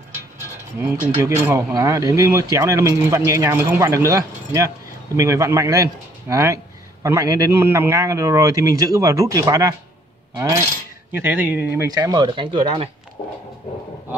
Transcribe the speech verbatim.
cùng chiều kim đồng hồ. Đó, đến cái chéo này là mình vặn nhẹ nhàng, mình không vặn được nữa nhá, thì mình phải vặn mạnh lên. Đấy, vặn mạnh lên đến nằm ngang rồi thì mình giữ và rút chìa khóa ra. Đấy, như thế thì mình sẽ mở được cánh cửa ra này. Đó.